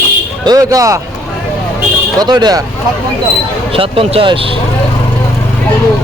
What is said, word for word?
ও কা কত এটা? সাত পঞ্চাশ।